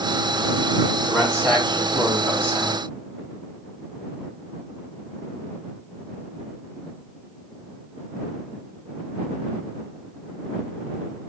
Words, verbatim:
Ransack the floor without sound.